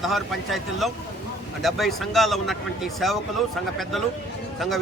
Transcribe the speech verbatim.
పదహారు పంచాయతీల్లో డెబ్బై సంఘాల్లో ఉన్నటువంటి సేవకులు, సంఘ పెద్దలు, సంఘ